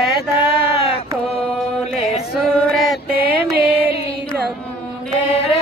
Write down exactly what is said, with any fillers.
पैदा खोले सूरत मेरी